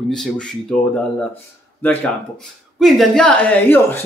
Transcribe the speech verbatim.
quindi sei uscito dal, dal campo. Quindi andiamo, eh, io